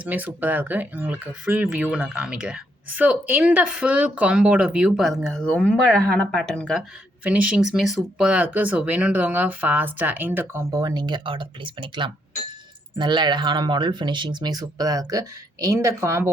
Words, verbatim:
சூப்பராக இருக்குது. உங்களுக்கு ஃபுல் வியூ நான் காமிக்கிறேன். ஸோ இந்த ஃபுல் காம்போட வியூ பாருங்கள், ரொம்ப அழகான பேட்டர்னுங்க. ஃபினிஷிங்ஸுமே சூப்பராக இருக்குது. ஸோ வேணுன்றவங்க ஃபாஸ்ட்டாக இந்த காம்போவை நீங்கள் ஆர்டர் ப்ளேஸ் பண்ணிக்கலாம். நல்ல அழகான மாடல், ஃபினிஷிங்ஸுமே சூப்பராக இருக்குது. இந்த காம்போ